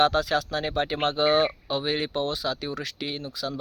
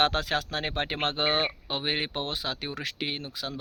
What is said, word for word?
आता शासनाने पाठीमागं अवेळी पाऊस, अतिवृष्टी, नुकसान